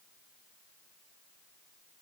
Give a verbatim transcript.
(no speech)